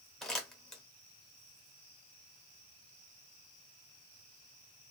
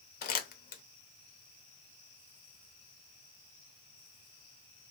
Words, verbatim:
(no speech)